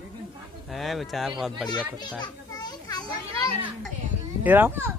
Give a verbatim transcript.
है बेचारा, बहुत बढ़िया कुत्ता है।